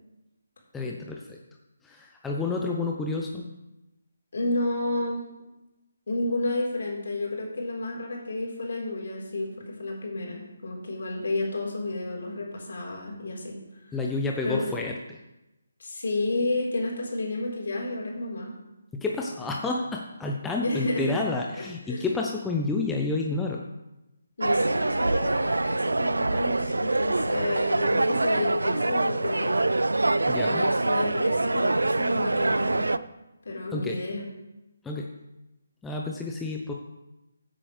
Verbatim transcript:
Está bien, está perfecto. ¿Algún otro, alguno curioso? No, ninguna diferente. Yo creo que la más rara que vi fue la de Yuya, sí, porque fue la primera. Como que igual veía todos sus videos, los repasaba y así. La Yuya pegó Pero fuerte. sí, tiene hasta su línea de maquillaje y ahora es mamá. ¿Y qué pasó? Al tanto, enterada. ¿Y qué pasó con Yuya? Yo ignoro. No sé, no suele ver así como números. Entonces yo creo que se dedicó a su cuidado y a Ya. su dar ese personal maquillaje, pero Ok, ni idea. ok. Ah, pensé que sí, po-